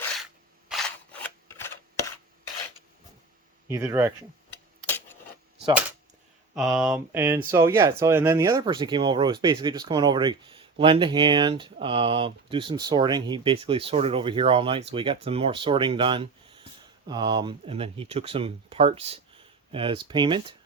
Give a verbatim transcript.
either direction. So, um, and so, yeah, so, and then the other person came over was basically just coming over to lend a hand, uh, do some sorting. He basically sorted over here all night, so we got some more sorting done. Um, and then he took some parts as payment.